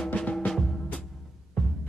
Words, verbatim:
(no speech)